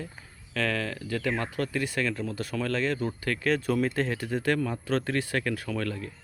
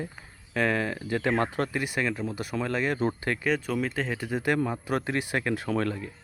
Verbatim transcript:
যেতে মাত্র তিরিশ সেকেন্ডের মতো সময় লাগে। রুট থেকে জমিতে হেঁটে যেতে মাত্র তিরিশ সেকেন্ড সময় লাগে।